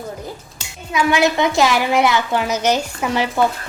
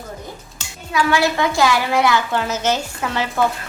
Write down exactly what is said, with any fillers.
നമ്മളിപ്പോൾ കാരമൽ ആക്കുകയാണ് ഗൈസ്. നമ്മൾ പോപ്പ്